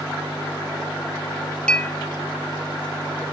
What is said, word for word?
(no speech)